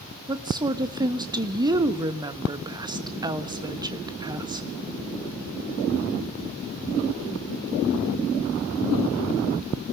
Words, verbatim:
"What sort of things do you remember best?" Alice ventured to ask.